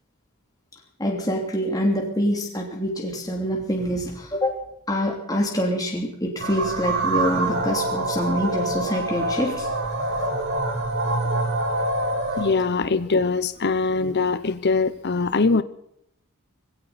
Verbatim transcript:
Exactly, and the pace at which it's developing is uh, astonishing. It feels like we are on the cusp of some major societal shifts. Yeah, it does, and uh, it does. Uh, I want